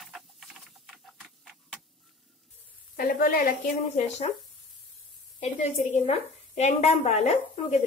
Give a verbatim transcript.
നല്ലപോലെ ഇളക്കിയതിനു ശേഷം എടുത്തു വെച്ചിരിക്കുന്ന രണ്ടാം പാല് നമുക്ക്